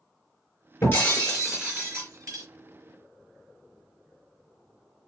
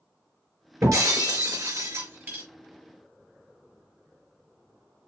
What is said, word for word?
(no speech)